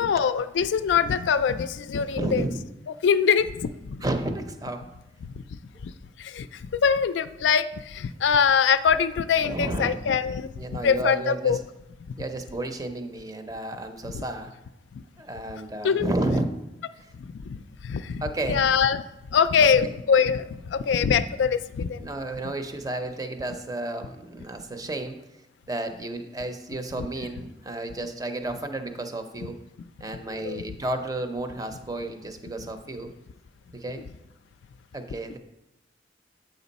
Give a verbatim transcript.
No, this is not the cover. This is your index. Index. Index how? But like, uh, according to the index, I can You know, you are prefer the you're just book. you're just body shaming me, and uh, I'm so sad. And um, okay, Yeah. Okay. Going. Okay. Back to the recipe then. no no issues. I will take it as um, as a shame that you as you're so mean. I just I get offended because of you, and my total mood has spoiled just because of you. Okay, okay.